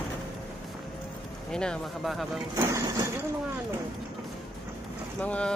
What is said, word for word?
Ayun na, mahaba-habang siguro mga ano, mga